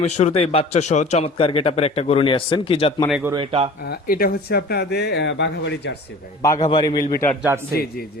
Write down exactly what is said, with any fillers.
শুরুতেই বাচ্চা সহ চমৎকার গেটআপের একটা গরু নিয়ে আসছেন, কি জাত মানে গরু এটা? এটা হচ্ছে আপনাদের বাঘাবাড়ি জার্সি ভাই, বাঘাবাড়ি মিলবিটার জার্সি। জি জি জি।